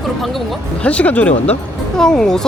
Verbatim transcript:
그럼 방금 온 거야? 한 시간 전에 왔나? 형